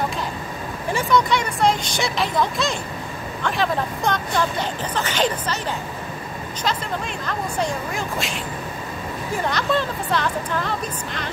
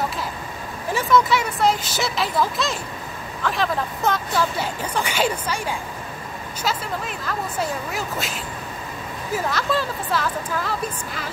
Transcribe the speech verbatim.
Okay. And it's okay to say shit ain't okay. I'm having a fucked up day. It's okay to say that. Trust and believe, I will say it real quick. You know, I put on the facade sometimes. I'll be smiling.